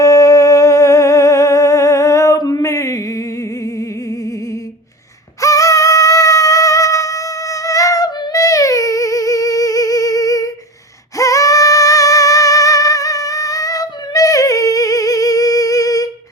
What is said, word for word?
help me, help me, help me.